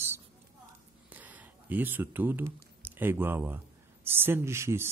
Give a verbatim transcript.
Isso tudo é igual a seno de x